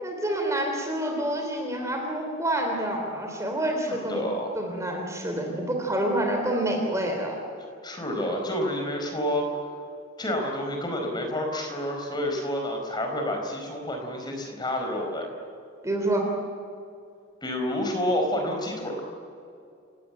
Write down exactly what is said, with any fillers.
那这么难吃的东西，你还不如换掉呢？谁会吃这么这么难吃的？你不考虑换成更美味的？是的，就是因为说这样的东西根本就没法吃，所以说呢，才会把鸡胸换成一些其他的肉类。比如说，比如说换成鸡腿。